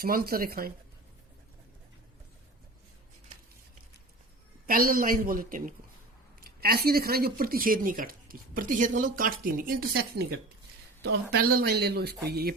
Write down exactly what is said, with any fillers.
समांतर रेखाएं, parallel line बोलते हैं इनको, ऐसी रेखाएं जो प्रतिच्छेद नहीं करती, प्रतिच्छेद मतलब काटती नहीं, इंटरसेक्ट नहीं करती, तो आप पैरेलल लाइन ले लो इसको, ये